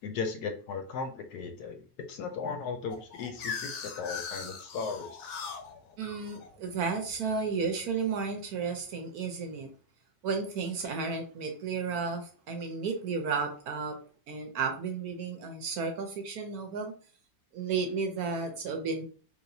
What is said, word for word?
You just get more complicated. It's not one of those easy fix it all kind of stories. Mm, that's uh, usually more interesting, isn't it? When things aren't neatly rough, I mean neatly wrapped up. And I've been reading a historical fiction novel lately that's uh, been